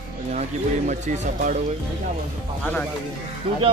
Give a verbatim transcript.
यहाँ की पूरी मच्छी सपाड़ हो गई। तू क्या